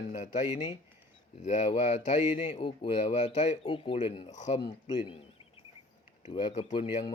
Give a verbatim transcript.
jannataini zawataini ذواتي ukulin khamtin. Dua kebun yang